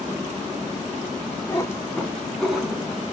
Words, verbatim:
(no speech)